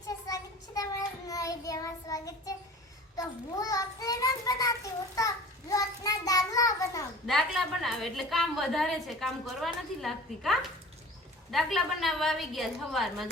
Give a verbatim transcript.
स्वागत છે તમારું નવા વિડિયોમાં સ્વાગત છે તો હું રોટલી જ બનાવતી હું તો રોટના ડાકલા બનાવું ડાકલા બનાવે એટલે કામ વધારે છે કામ કરવા નથી લાગતી કા ડાકલા બનાવવા આવી ગયા સવારમાં